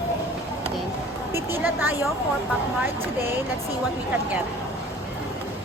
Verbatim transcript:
Then, pipila tayo for Pop Mart today. Let's see what we can get.